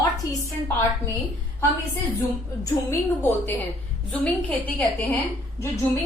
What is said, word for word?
North eastern part में हम इसे जूमिंग बोलते हैं, जूमिंग खेती कहते हैं। जो जूमिंग